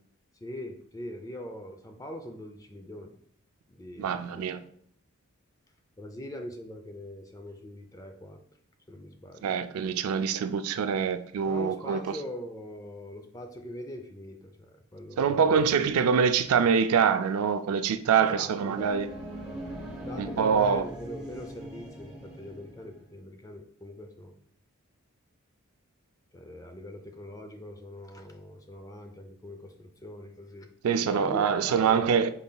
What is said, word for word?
Sì, sì, Rio, San Paolo sono dodici milioni, Mamma di... mia. Brasilia mi sembra che ne siamo sui tre quattro, se non mi sbaglio. Eh, quindi c'è una distribuzione No, lo più, come posso... spazio, lo spazio che vedi è infinito, cioè Sono un po' quello... concepite come le città americane, no? Quelle città che sono Esatto. magari un Esatto, però meno, po'... meno- meno servizi rispetto agli americani, perché gli americani comunque sono, cioè, a livello tecnologico sono, sono avanti anche come costruzioni, così. Sì, sono, eh, sono anche